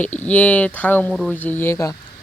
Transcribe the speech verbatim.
얘 다음으로 이제 얘가